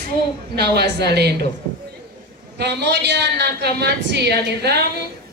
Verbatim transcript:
na wazalendo pamoja na kamati ya nidhamu